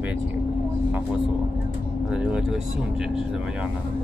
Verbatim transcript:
边请防火锁，它的这个这个性质是怎么样的？